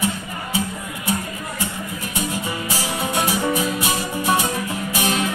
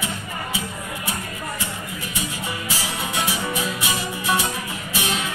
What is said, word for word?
(no speech)